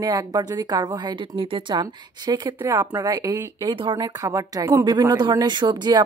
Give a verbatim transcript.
একবার যদি কার্বোহাইড্রেট নিতে চান সেই ক্ষেত্রে আপনারা এই এই ধরনের খাবার ট্রাই করুন। বিভিন্ন ধরনের সবজি